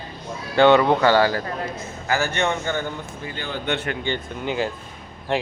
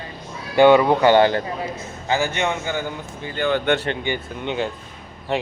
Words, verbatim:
त्यावर भुका लागल्यात. आता जेवण करायचं मस्त पैकी, देवाचं दर्शन घ्यायचं निघायचं.